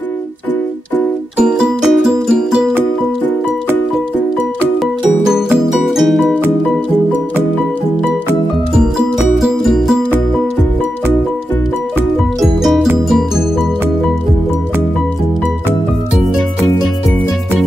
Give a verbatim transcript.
(no speech)